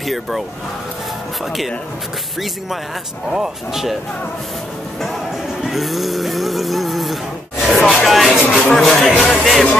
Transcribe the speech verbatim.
here, bro. I'm fucking okay. freezing my ass off and shit. What's up, guys? First drink of the day, bro.